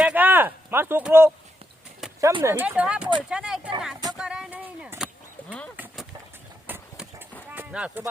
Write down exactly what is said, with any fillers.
કાકા માર છોકરો સમ નહીં તમે ડોહા બોલછો ને એક તો નાસ્તો કરાય નહીં ને હ નાસ્તો